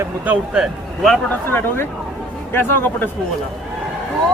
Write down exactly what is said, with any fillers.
मुद्दा उठता है, दोबारा प्रोटेस्ट में बैठोगे? कैसा होगा प्रोटेस्ट को बोला?